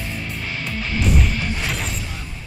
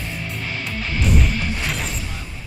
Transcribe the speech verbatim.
(no speech)